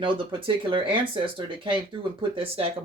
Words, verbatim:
know, the particular ancestor that came through and put that stack of